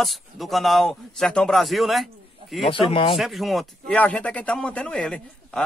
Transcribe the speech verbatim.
Do canal Sertão Brasil, né? Que nosso irmão. Sempre junto. E a gente é quem tá mantendo ele.